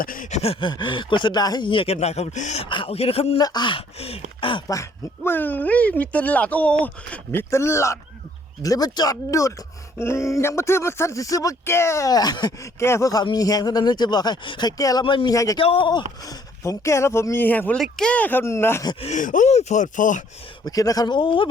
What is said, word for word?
โฆษณาให้เฮียกันนะครับอ่ะโอเคนะครับนะอ่ะอ่ะไปมึงมีตลาดโอ้มีตลาดเลยมาจอดดูดยังมาถือมาสั่นซื้อมาแก้แก้เพื่อความมีแหงเท่านั้นจะบอกใครใครแก้แล้วไม่มีแหงอยากจะโอ้ผมแก้แล้วผมมีแหงผมเลยแก้ครับนะโอ้ยพอพอโอเคนะครับโอ้